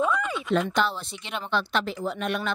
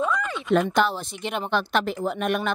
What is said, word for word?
Ay, lantawa sige ra makagtabi wa na lang na